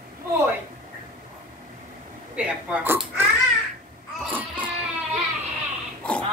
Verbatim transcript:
Oi. Peppa.